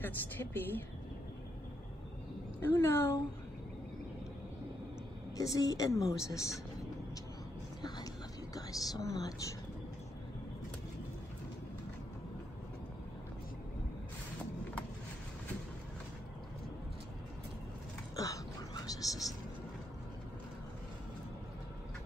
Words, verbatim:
That's Tippy. Uno, Izzy, and Moses. Oh, I love you guys so much. Oh, poor Moses is